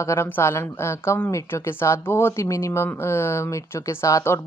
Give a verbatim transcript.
गरम सालन कम मिर्चों के साथ, बहुत ही मिनिमम मिर्चों के साथ और